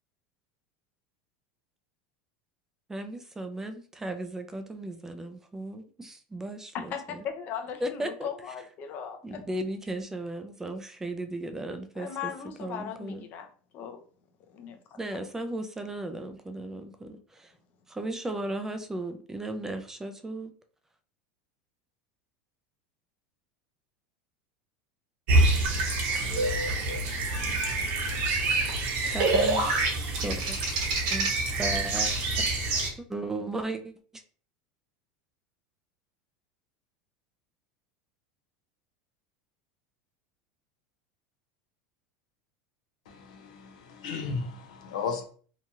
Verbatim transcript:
همیسا من تعویزگاتو میزنم خب باش لطفا حالا شروع کن بازی رو. نمیکشه مغزم خیلی دیگه دارن من فسفسی روز رو کار برات میکنن میگیرم تو نمیخواد نه بازی اصلا حوصله ندارم کنه ران کنم خب این شماره هاتون اینم نقشاتون فقط صحبت رو مایک آقا